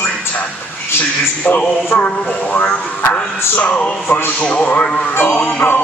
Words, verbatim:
She's overboard and self-assured. Oh no.